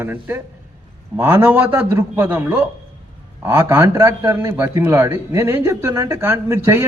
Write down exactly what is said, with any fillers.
అంటే మానవతా దృక్పథంలో ఆ కాంట్రాక్టర్ని బతిమలాడి నేనేం చెప్తున్నా అంటే మీరు చెయ్యండి